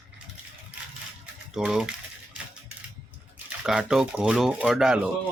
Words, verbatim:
તોડો, કાંટો, ઘોલો और डालो।